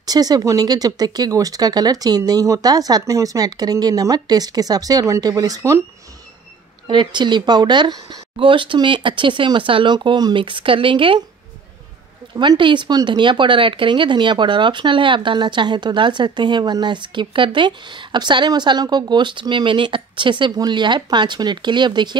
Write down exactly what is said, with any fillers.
अच्छे से भूनेंगे जब तक कि गोश्त का कलर चेंज नहीं होता। साथ में हम इसमें ऐड करेंगे नमक टेस्ट के हिसाब से और one table spoon red chilli powder. गोश्त में अच्छे से मसालों को मिक्स कर लेंगे। वन टीस्पून धनिया पाउडर ऐड करेंगे। धनिया पाउडर ऑप्शनल है, आप डालना चाहें तो डाल सकते हैं वरना स्किप कर दें। अब सारे मसालों को गोश्त में मैंने अच्छे से भून लिया है पाँच मिनट के लिए। अब देखिए